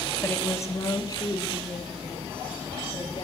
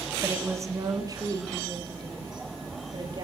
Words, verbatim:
but it was no easy.